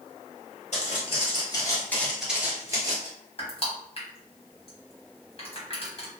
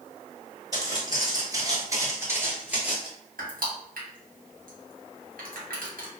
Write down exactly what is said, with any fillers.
(no speech)